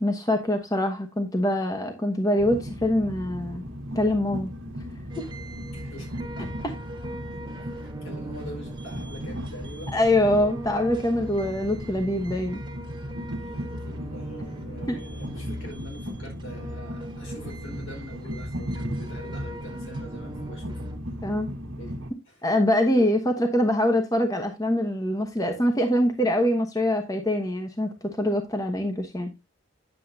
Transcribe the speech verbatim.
مش فاكرة بصراحة، كنت ب... كنت بريوتش فيلم آه، كلم ماما. كان الماما ده مش بتاع حفلة كامل تقريبا. ايوه بتاع عبد كامل ولطفي لبيب باين. مش فاكر ان انا فكرت آه، اشوف الفيلم ده من اوله لاخره، كان بيتعرض على روتانا سينما زمان فبشوفه. اه آه، بقالي فترة كده بحاول اتفرج على الافلام المصري، اصل انا في افلام كتير قوي مصرية فايتاني يعني، عشان كنت بتفرج اكتر على انجلش يعني.